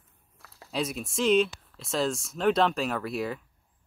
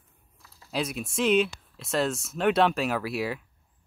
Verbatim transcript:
As you can see, it says no dumping over here.